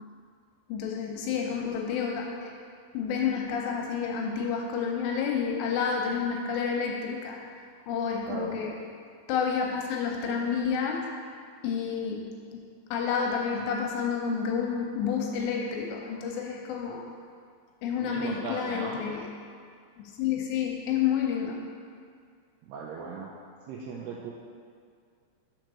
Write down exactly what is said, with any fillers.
Entonces, sí, es como te digo, ves unas casas así antiguas, coloniales, y al lado tenés una escalera eléctrica, o es como que todavía pasan los tranvías y al lado también está pasando como que un bus eléctrico. Entonces es como, es una mezcla entre... Sí, sí, es muy lindo. Vale, bueno. Sí, siempre tú.